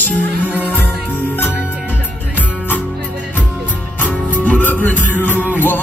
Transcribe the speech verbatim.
Whatever you want.